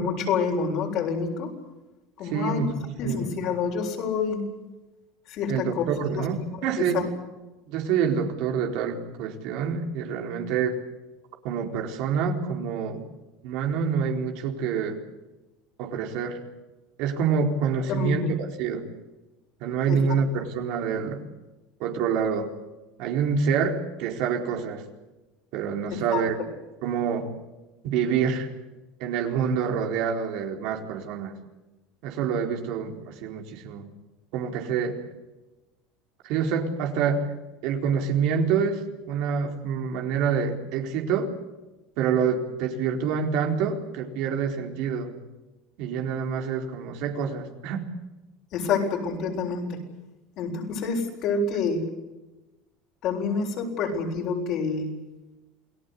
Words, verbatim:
mucho ego, ¿no? Académico. Como, sí, ay, yo soy licenciado, yo soy cierta el doctor, cosa. ¿no? Ah, sí. Yo soy el doctor de tal cuestión y realmente como persona, como humano, no hay mucho que ofrecer. Es como conocimiento vacío. O sea, no hay ninguna persona del otro lado. Hay un ser que sabe cosas, pero no sabe cómo vivir en el mundo rodeado de más personas. Eso lo he visto así muchísimo. Como que se... Sí, o sea, hasta el conocimiento es una manera de éxito, pero lo desvirtúan tanto que pierde sentido. Y ya nada más es como sé cosas. Exacto, completamente. Entonces creo que también eso ha permitido que